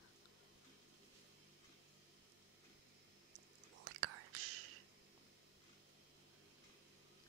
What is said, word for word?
licorice,